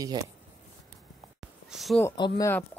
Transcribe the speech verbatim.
है। सो so, अब मैं आपको